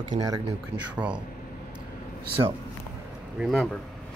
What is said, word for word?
looking at a new control. So remember,